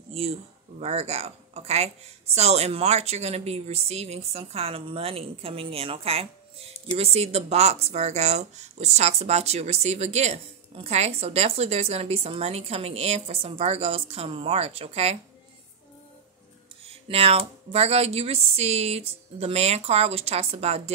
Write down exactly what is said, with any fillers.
you, Virgo. Okay, so in March, you're going to be receiving some kind of money coming in. Okay, you receive the box, Virgo, which talks about you'll receive a gift. Okay, so definitely there's going to be some money coming in for some Virgos come March. Okay. Now, Virgo, you received the Man card, which talks about